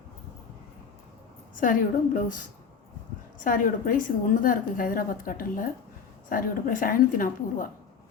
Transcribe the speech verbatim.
சாரியோட ப்ளவுஸ். சாரியோட ப்ரைஸ் இது ஒன்று தான் இருக்குது ஹைதராபாத் காட்டனில். சாரியோட ப்ரைஸ் ஐநூற்றி நாற்பது ரூபா.